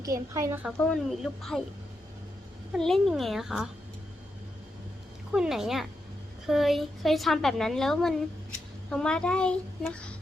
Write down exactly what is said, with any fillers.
เกมไพ่นะคะเพราะมันมีรูปไพ่มันเล่นยังไงอะคะคนไหนอะเคยเคยทำแบบนั้นแล้วมันออกมาได้นะคะ